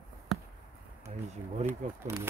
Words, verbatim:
아니지, 머리 깎고